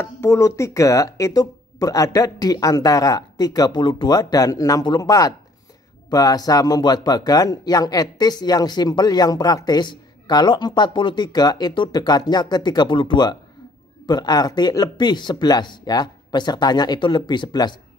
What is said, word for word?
puluh tiga itu berada di antara tiga puluh dua dan enam puluh empat. Bahasa membuat bagan yang etis, yang simpel, yang praktis. Kalau empat puluh tiga itu dekatnya ke tiga puluh dua. Berarti lebih sebelas ya. Pesertanya itu lebih sebelas.